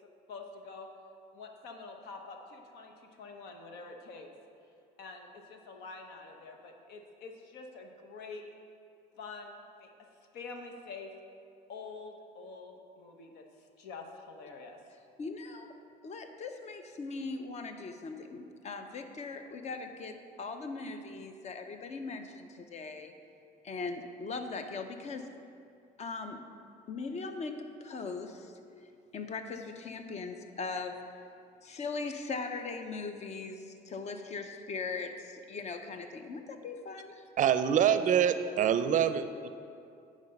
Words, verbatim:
supposed to go. Someone will pop up, two twenty, two twenty-one, whatever it takes. And it's just a line out of there. But it's, it's just a great, fun, family-safe, old, old movie that's just hilarious. You know, let, this makes me want to do something. Uh, Victor, we got to get all the movies that everybody mentioned today, and love that, Gail, because um, maybe I'll make a post in Breakfast with Champions of silly Saturday movies to lift your spirits, you know, kind of thing. Wouldn't that be fun? I love it. I love it.